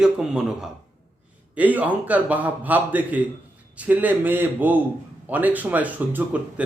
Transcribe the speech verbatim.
এরকম মনোভাব। এই অহংকার ভাব দেখে ছেলে মেয়ে বউ অনেক সময় সহ্য করতে